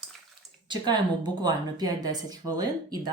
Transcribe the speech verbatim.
Чекаємо буквально п'ять-десять хвилин і